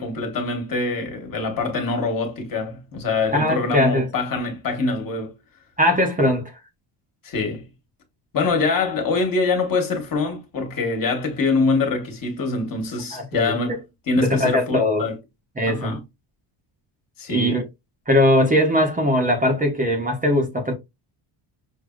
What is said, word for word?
completamente de la parte no robótica. O sea, yo Ah, ¿qué programo haces? página- páginas web. Ah, haces front. Sí. Bueno, ya hoy en día ya no puedes ser front porque ya te piden un buen de requisitos, Ah, entonces sí, ya me- te, tienes te que toca ser hacer full todo stack. eso. Ajá. Y, Sí. pero sí es más como la parte que más te gusta, pues.